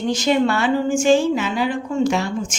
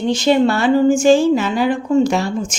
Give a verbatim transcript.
জিনিসের মান অনুযায়ী নানা রকম দামও ছিল।